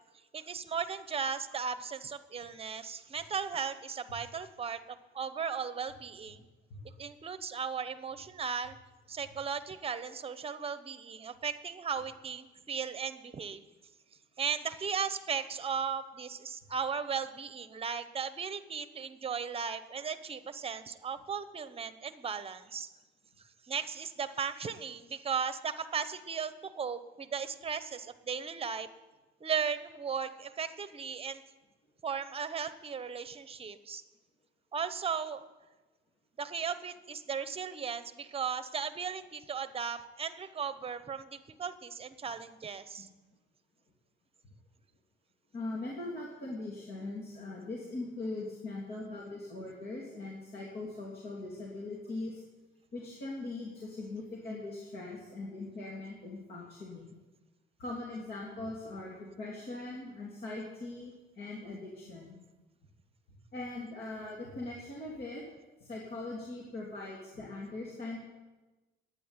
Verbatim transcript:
It is more than just the absence of illness. Mental health is a vital part of overall well being. It includes our emotional, psychological, and social well being, affecting how we think, feel, and behave. And the key aspects of this is our well being, like the ability to enjoy life and achieve a sense of fulfillment and balance. Next is the functioning because the capacity of- to cope with the stresses of daily life, learn, work effectively, and form a healthy relationships. Also, the key of it is the resilience because the ability to adapt and recover from difficulties and challenges. Uh, mental health conditions, uh, this includes mental health disorders and psychosocial disabilities, which can lead to significant distress and impairment in functioning. Common examples are depression, anxiety, and addiction. And uh, the connection of it, psychology provides the understanding